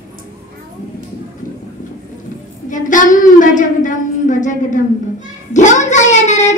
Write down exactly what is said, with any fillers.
जगदंब जगदंब जगदंब घेऊन जा येणाऱ्या